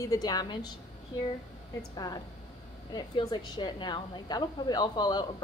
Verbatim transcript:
See the damage here? It's bad. And it feels like shit now. Like, that'll probably all fall out